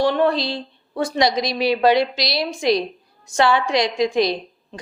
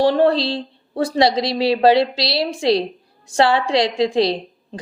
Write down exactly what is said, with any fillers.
दोनों ही उस नगरी में बड़े प्रेम से साथ रहते थे।